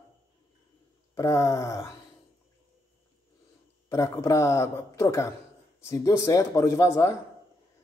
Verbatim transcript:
para para trocar. Se deu certo, parou de vazar,